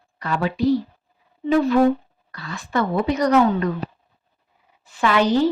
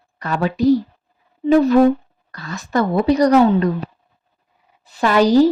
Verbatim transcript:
కాబట్టి నువ్వు కాస్త ఓపికగా ఉండు. సాయి